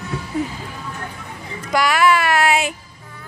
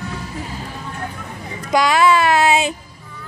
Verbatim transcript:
Bye.